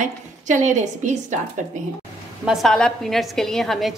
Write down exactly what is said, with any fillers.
चलें recipe start करते हैं। मसाला पीनट्स के लिए हमें